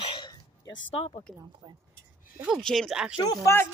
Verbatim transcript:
Yeah, stop looking on Quinn. I hope James actually.